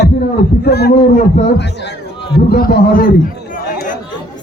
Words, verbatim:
चिಕ್ಕಮಗಳೂರು versus Durgamma Haveri.